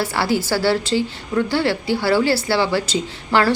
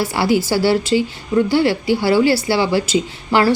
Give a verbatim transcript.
आधी सदरची वृद्ध व्यक्ती हरवली असल्याबाबतची माणूस